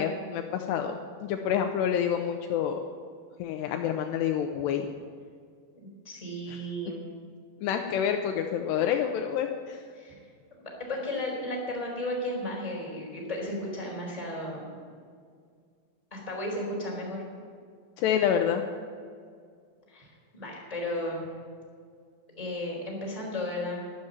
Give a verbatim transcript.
me ha pasado. Yo, por ejemplo, le digo mucho, eh, a mi hermana le digo güey. Sí. Nada que ver con el salvadoreño, pero bueno. Pues que la, la alternativa aquí es más, eh, se escucha demasiado. Hasta güey se escucha mejor. Sí, la verdad. Vale, pero eh, empezando, ¿verdad?